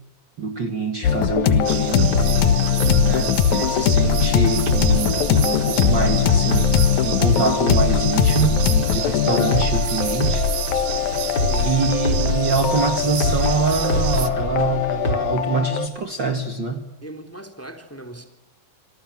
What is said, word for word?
do cliente fazer um pedido, né? Ele se sente mais assim, um contato mais íntimo entre o restaurante e o cliente. E, e a automatização, ela, ela, ela automatiza os processos, né? E é muito mais prático, né? Você